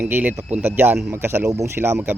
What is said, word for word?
Ang gilid papunta dyan, magkasalubong sila, magka